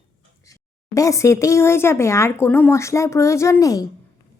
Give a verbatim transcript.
ব্যাস এতেই হয়ে যাবে, আর কোনো মশলার প্রয়োজন নেই।